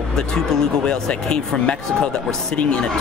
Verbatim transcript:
The two beluga whales that came from Mexico that were sitting in a